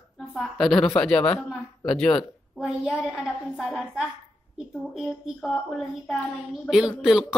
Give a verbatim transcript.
Rafa. Tanda rafa aja apa? Doma. Lanjut. Wahia dan adapun salasah itu iltiqa ulhitana ini iltilqa